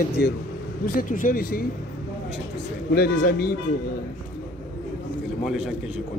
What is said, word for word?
Vous êtes tout seul ici? Je suis tout seul. Vous avez des amis pour... Euh... Moi, les gens que je connais.